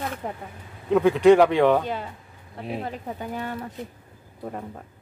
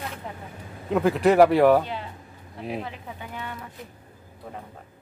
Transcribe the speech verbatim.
Kaligata. Itu lebih gede tapi ya? Iya, tapi kaligatanya masih kurang Pak.